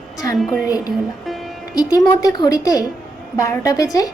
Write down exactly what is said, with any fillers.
স্নান করে রেডি হলাম। ইতিমধ্যে ঘড়িতে বারোটা বেজে